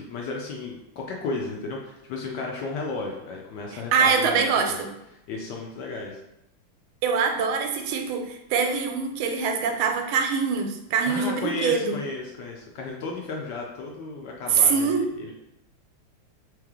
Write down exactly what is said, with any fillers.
Mas era assim, qualquer coisa, entendeu? Tipo assim, o cara achou um relógio, aí começa a Ah, eu também refazer. gosto. Esses são muito legais. Eu adoro esse tipo. Teve um que ele resgatava carrinhos, carrinhos de Ah, conheço, brinquedo. conheço, conheço. O carrinho todo enferrujado, todo acabado, né? Sim, Ele